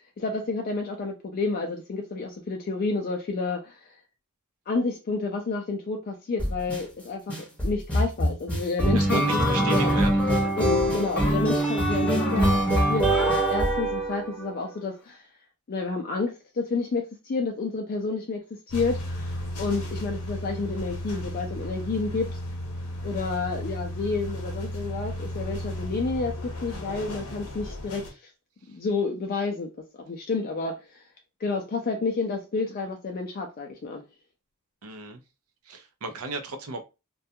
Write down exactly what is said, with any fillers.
Ich glaube, deswegen hat der Mensch auch damit Probleme. Also, deswegen gibt's, glaube ich, auch so viele Theorien und so viele Ansichtspunkte, was nach dem Tod passiert, weil es einfach nicht greifbar ist. Also, der Mensch Es kann nicht bestätigt werden. Genau, der Mensch kann sich ja nicht mehr erstens und zweitens ist aber auch so, dass na ja, wir haben Angst, dass wir nicht mehr existieren, dass unsere Person nicht mehr existiert. Und ich meine, das ist das Gleiche mit Energien. Sobald es um Energien gibt oder ja, Seelen oder sonst irgendwas, ist der Mensch also, nee, nee, das gibt's nicht, weil man kann es nicht direkt so beweisen, was auch nicht stimmt. Aber genau, es passt halt nicht in das Bild rein, was der Mensch hat, sage ich mal. Mhm. Man kann ja trotzdem auch